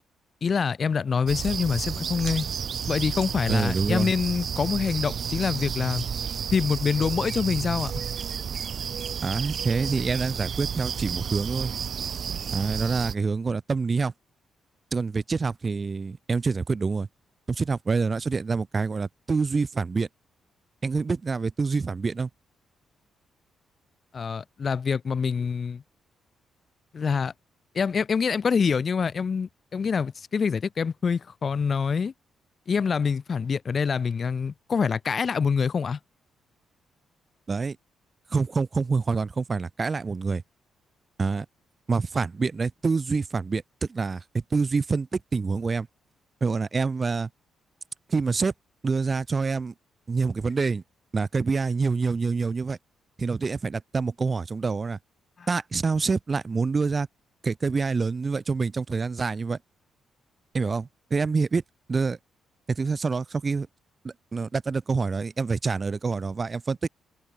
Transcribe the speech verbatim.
Ý là em đã nói với sếp nhưng mà sếp vẫn không nghe. Vậy thì không phải là ừ, em rồi. nên có một hành động chính là việc là tìm một bến đỗ mới cho mình sao ạ? À, thế thì em đang giải quyết theo chỉ một hướng thôi. À, đó là cái hướng gọi là tâm lý học. Chứ còn về triết học thì em chưa giải quyết đúng rồi. Trong triết học bây giờ nó xuất hiện ra một cái gọi là tư duy phản biện. Em có biết ra về tư duy phản biện không? Ờ, là việc mà mình là em em em nghĩ là em có thể hiểu nhưng mà em em nghĩ là cái việc giải thích của em hơi khó nói. Ý em là mình phản biện ở đây là mình đang có phải là cãi lại một người không ạ? Đấy, không không không hoàn toàn không phải là cãi lại một người. À, mà phản biện đấy, tư duy phản biện tức là cái tư duy phân tích tình huống của em. Gọi là em uh, khi mà sếp đưa ra cho em nhiều một cái vấn đề là ca pê i nhiều nhiều nhiều nhiều như vậy thì đầu tiên em phải đặt ra một câu hỏi trong đầu, đó là tại sao sếp lại muốn đưa ra cái ca pê i lớn như vậy cho mình trong thời gian dài như vậy, em hiểu không? Thế em biết cái thứ sau đó, sau khi đặt ra được câu hỏi đó em phải trả lời được câu hỏi đó và em phân tích